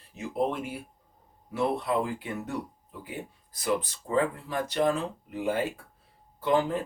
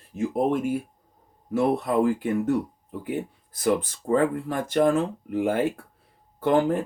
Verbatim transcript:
you already know how you can do. Okay, subscribe with my channel, like, comment,